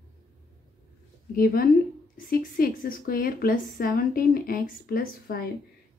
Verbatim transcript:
Given six x square plus seventeen x plus five